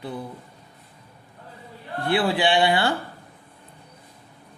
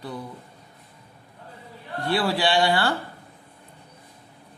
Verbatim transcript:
तो ये हो जाएगा यहाँ